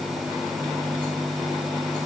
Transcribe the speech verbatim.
(no speech)